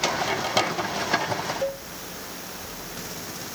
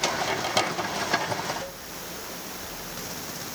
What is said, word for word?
(no speech)